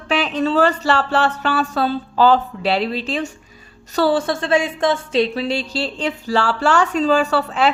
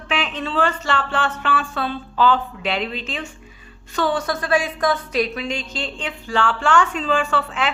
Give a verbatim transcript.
हैं inverse Laplace transform of derivatives. सो सबसे पहले इसका स्टेटमेंट देखिए, if Laplace inverse of F